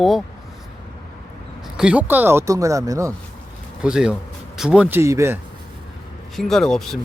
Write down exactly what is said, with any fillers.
그 효과가 어떤 거냐면은 보세요. 두 번째 입에 흰가루가 없습니다.